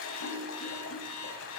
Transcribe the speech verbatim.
(no speech)